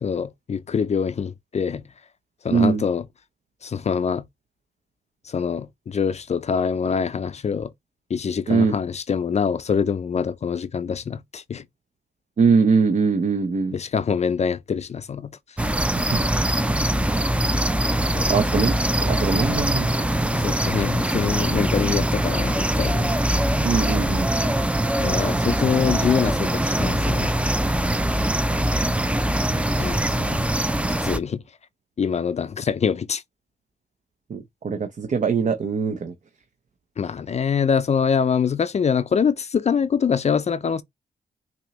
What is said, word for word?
そう、ゆっくり病院行って、そのうん。後、そのまま、その上司とたわいもない話を1時間うん。半しても、なお、それでもまだこの時間だしなっていう。うんうんうんうんうで、ん。しかも面談やってるしな、その後。あ、それあ、それ面談なんだ。そう、次、次にインタビューやったから入ったら、うんうんうん。いやー、相当自由な生活してますよね。うん。普通に、今の段階において。うんこれが続けばいいな、うーんとかね。まあね、だからその、いや、まあ難しいんだよな。これが続かないことが幸せな可能